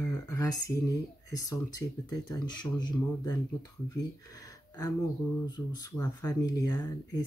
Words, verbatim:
euh, raciner et sentir peut-être un changement dans votre vie amoureuse ou soit familiale. Et